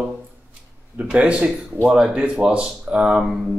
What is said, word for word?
The basic what I did was um,